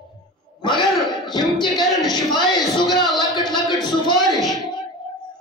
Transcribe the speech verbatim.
मगर यम ते करन शिफाए सुगरा लकट लकट सुफारिश